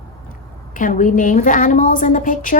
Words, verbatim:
Can we name the animals in the picture?